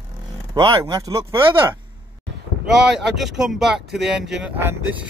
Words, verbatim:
Right, we'll have to look further. Right, I've just come back to the engine and this is